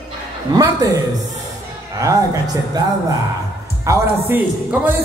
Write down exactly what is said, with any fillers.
Martes. Ah, cachetada. Ahora sí, ¿cómo dice?